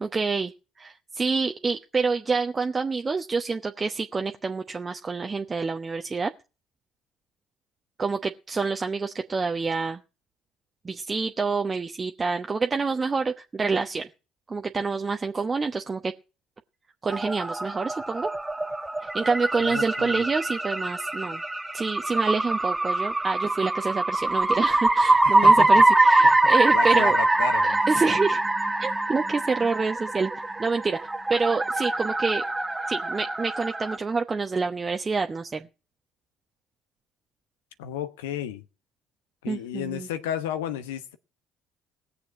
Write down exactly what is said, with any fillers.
Ok, sí, y- pero ya en cuanto a amigos, yo siento que sí conecté mucho más con la gente de la universidad, como que son los amigos que todavía visito, me visitan, como que tenemos mejor relación, como que tenemos más en común, entonces como que congeniamos mejor, supongo. En cambio, con los del colegio sí fue más, no, sí, sí me alejé un poco yo. Ah, yo fui la que se desapareció, no mentira, no me desaparecí. Eh, La que pero raptaron. sí, la que cerró redes sociales, no mentira, pero sí, como que sí, me, me conecta mucho mejor con los de la universidad, no sé. Ok. Y y en Ujú. este caso, ah, bueno, hiciste.